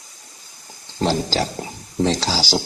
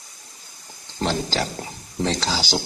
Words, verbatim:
มันจะไม่ฆ่าศพ